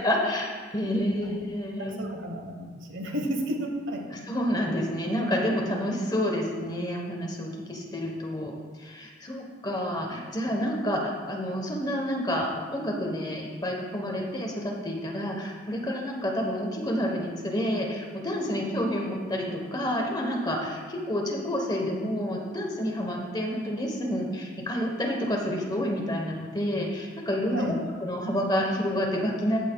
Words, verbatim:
ええ。そうなのかもしれないですけど、はい。そうなんですね。なんかでも楽しそうですね、お話をお聞きしてると。そっか。じゃあなんか、あの、そんななんか、音楽でいっぱい囲まれて育っていたら、これからなんか多分大きくなるにつれ、こうダンスに興味を持ったりとか、今なんか結構中高生でもダンスにハマって、ほんとレッスンに通ったりとかする人多いみたいなので、なんかいろいろはい。音楽の幅が広がって楽器な